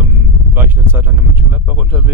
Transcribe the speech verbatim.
war ich eine Zeit lang in Mönchengladbach unterwegs.